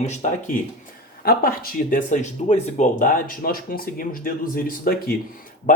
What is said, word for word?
está aqui. A partir dessas duas igualdades, nós conseguimos deduzir isso daqui.